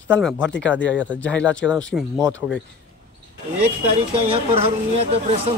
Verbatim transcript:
अस्पताल में भर्ती करा दिया गया था, जहां इलाज के दौरान उसकी मौत हो गई। एक तारीख का यहाँ पर हरनिया के ऑपरेशन